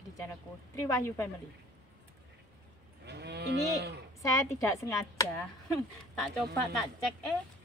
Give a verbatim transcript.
di channelku Triwahyu Family. Ini saya tidak sengaja tak coba tak cek eh